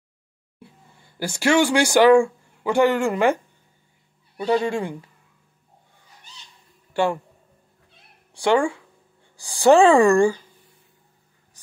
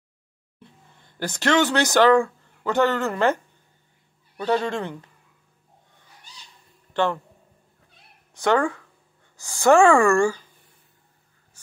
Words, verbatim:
Excuse me, sir. What are you doing, man? What are you doing? Down. Sir? Sir?